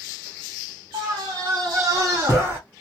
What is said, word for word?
(no speech)